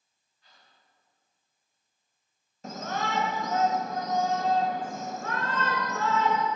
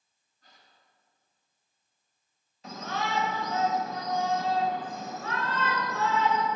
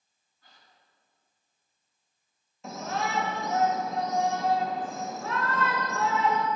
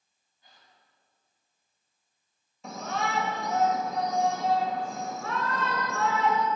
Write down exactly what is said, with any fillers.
(no speech)